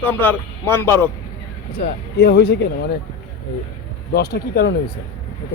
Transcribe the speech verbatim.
আপনার মান বাড়ক। আচ্ছা ইয়ে হয়েছে কেন, মানে দশটা কি কারণে হয়েছে?